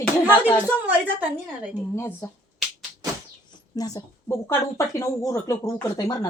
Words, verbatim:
सोमवारी जाताना नेणार आहे बघू काढू पटकीनं उरकलं उकडतंय मरणार